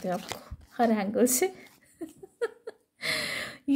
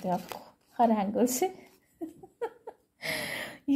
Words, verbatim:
सकते हैं आपको हर एंगल से।